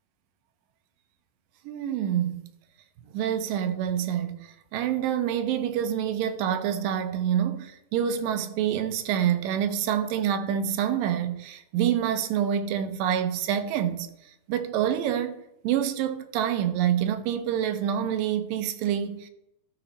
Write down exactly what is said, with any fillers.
Hmm. Well said, well said. And uh, maybe because media taught us that, you know, news must be instant, and if something happens somewhere, we must know it in five seconds. But earlier, news took time, like, you know, people lived normally, peacefully,